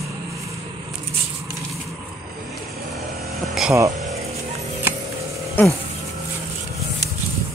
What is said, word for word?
Pop. Mm.